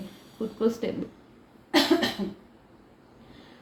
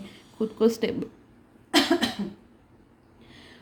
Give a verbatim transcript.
खुद को स्टेबल